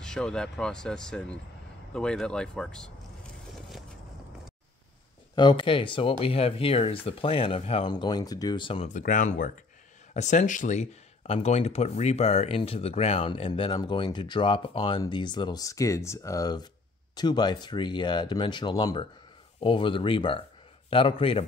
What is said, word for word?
show that process and the way that life works. Okay, so what we have here is the plan of how I'm going to do some of the groundwork. Essentially, I'm going to put rebar into the ground, and then I'm going to drop on these little skids of two by three uh, dimensional lumber over the rebar. That'll create a